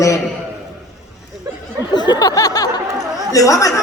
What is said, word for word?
เล่นหรือว่ามัน